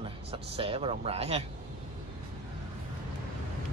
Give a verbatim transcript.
sạch sẽ và rộng rãi ha.